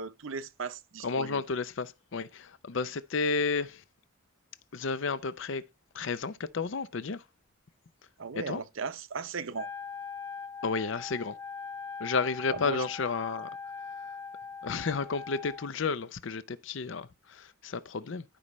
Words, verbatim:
tout l'espace En mangeant tout disponible. l'espace, oui. Bah, c'était. J'avais à peu près treize ans, quatorze ans, on peut dire. Ah Et ouais, toi? alors t'es as- assez grand. Oui, assez grand. J'arriverai Ah, pas, moi, je... bien sûr, à, à compléter tout le jeu lorsque j'étais petit. hein. C'est un problème.